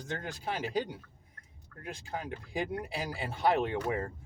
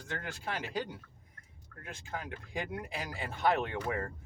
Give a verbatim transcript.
they're just kind of hidden. They're just kind of hidden and, and highly aware.